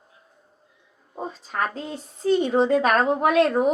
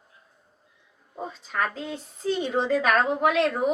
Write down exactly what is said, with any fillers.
ও ছাদে এসছি রোদে দাঁড়াবো বলে রোদ